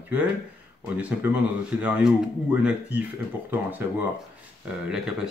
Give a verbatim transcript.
actuelle. On est simplement dans un scénario où un actif important, à savoir euh, la capacité